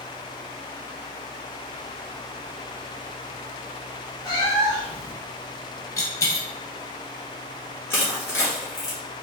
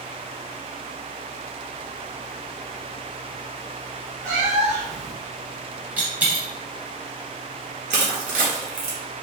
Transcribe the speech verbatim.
(no speech)